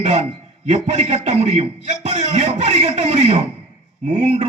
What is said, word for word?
எப்படி கட்ட முடியும் எப்படி கட்ட முடியும் மூன்று